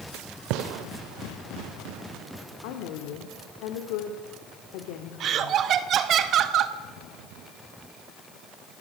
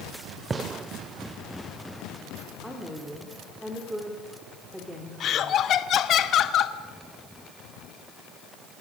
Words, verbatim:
I know you. And the good again.